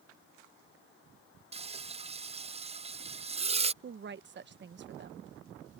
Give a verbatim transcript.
We'll write such things for them.